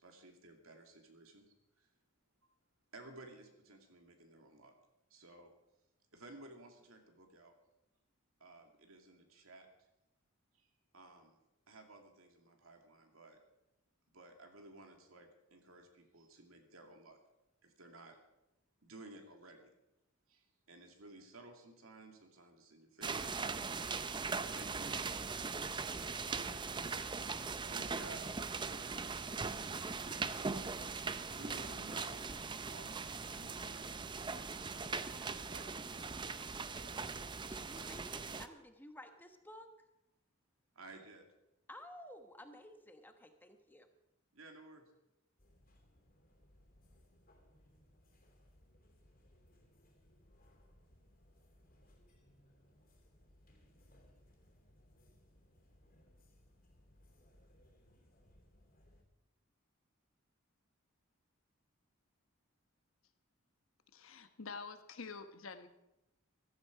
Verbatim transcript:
especially if they're better situations. Everybody is potentially making their own luck. So if anybody wants to check the book out, um, it is in the chat. Um, I have other things in my pipeline, but but I really wanted to like encourage people to make their own luck if they're not doing it already. And it's really subtle sometimes, sometimes it's in your face. Did you write this book? I did. Oh, amazing. Okay, thank you. Yeah, no worries. That was cute, Jen.